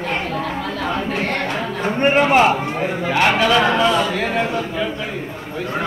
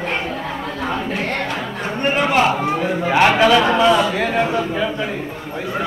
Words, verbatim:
ಯಾಕಲ್ಲ ಏನ್ ಹೇಳ್ತಾರೆ ಕೇಳ್ಕೊಳ್ಳಿ.